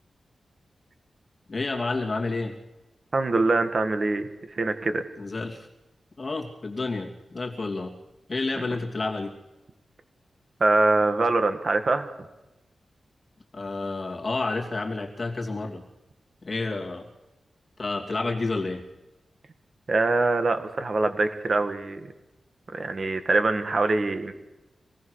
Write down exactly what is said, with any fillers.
ايه يا معلم عامل ايه؟ الحمد لله. انت عامل ايه؟ فينك كده؟ زي الف اه في الدنيا زي الفل اه ايه اللعبة اللي انت بتلعبها دي؟ آه فالورانت عارفها. اه, آه عارفها يا عم، لعبتها كذا مرة. ايه آه، انت بتلعبها جديد ولا ايه؟ يا لا، بصراحة بلعب بقى كتير قوي. يعني تقريبا حوالي